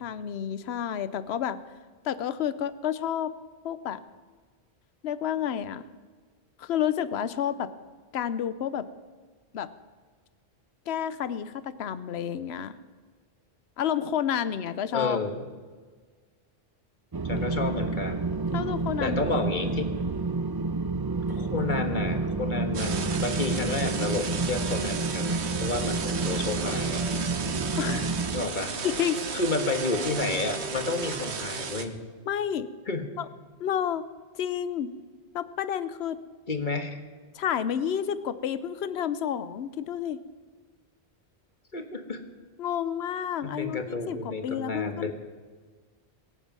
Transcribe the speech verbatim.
ทางนี้ใช่แต่ก็แบบแต่ก็คือก็ก็ชอบพวกแบบเรียกว่าไงอ่ะคือรู้สึกว่าชอบแบบการดูพวกแบบแบบแก้คดีฆาตกรรมอะไรอย่างเงี้ยอารมณ์โคนันอย่างเงี้ยก็ชเออบฉันก็ชอบเหมือนกันชอบดูโคนัแต่ต้องบอกนงี้ที่โคนันน่ะโคนันมันบางทีครั้งแรกตลกเทียบโคนันกันเพราะว่ามันเป็นตัวโชว์ร้ายนึกออกปะจริงคือมันไปอยู่ที่ไหนอ่ะมันต้องมีคนตายเว้ยไม่หรอกหรอจริงแล้วประเด็นคือจริงไหมฉายมายี่สิบกว่าปีเพิ่งขึ้นเทอมสองคิดดูสิงงมากมันเป็นอายุการ์ตูนยี่สิบกว่าในปีแล้วตำนาเพิ่งขึ้นนเป็น